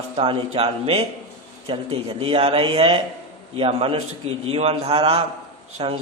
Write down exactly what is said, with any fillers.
मस्तानी चाल में चलती चली जा रही है। यह मनुष्य की जीवन धारा संग